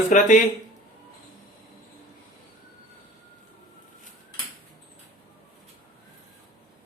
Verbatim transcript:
संस्कृति